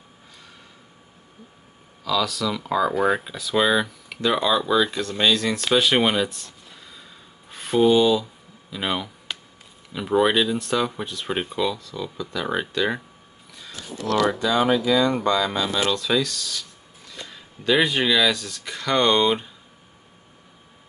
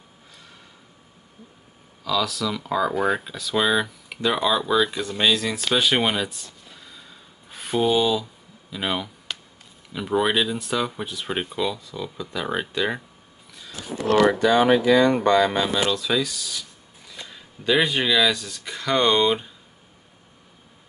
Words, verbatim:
Awesome artwork, I swear. Their artwork is amazing, especially when it's full, you know, embroidered and stuff, which is pretty cool. So we'll put that right there. Lower it down again by Melmetal's face. There's your guys' code.